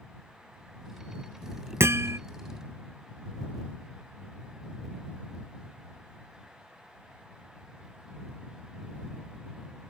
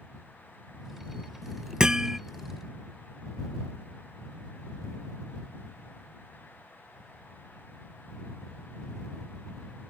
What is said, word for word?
(no speech)